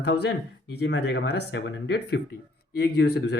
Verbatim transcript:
Thousand, नीचे में आ जाएगा हमारा सेवन हंड्रेड फिफ्टी। एक जीरो से दूसरा